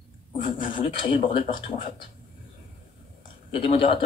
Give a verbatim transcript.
Vous, vous voulez créer le bordel partout, en fait. Il y a des modérateurs